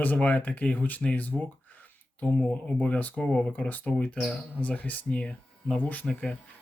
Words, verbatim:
визиває такий гучний звук, тому обов'язково використовуйте захисні навушники